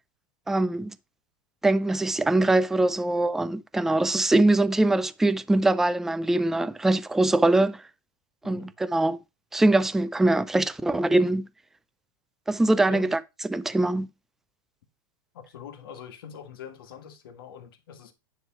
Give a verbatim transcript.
ähm, denken, dass ich sie angreife oder so. Und genau, das ist irgendwie so ein Thema, das spielt mittlerweile in meinem Leben eine relativ große Rolle. Und genau, deswegen dachte ich mir, können wir vielleicht drüber reden. Was sind so deine Gedanken zu dem Thema? Absolut. Also ich finde es auch ein sehr interessantes Thema und es ist